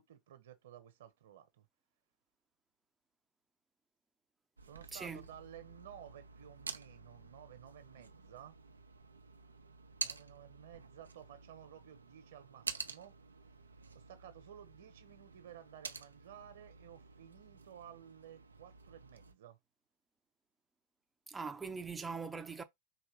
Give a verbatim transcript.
tutto il progetto da quest'altro lato. Sono stato sì. dalle nove più o meno, nove, nove e mezza. nove, nove e mezza, to, facciamo proprio dieci al massimo. Ho staccato solo dieci minuti per andare a mangiare e ho finito alle quattro e mezza. Ah, quindi diciamo praticamente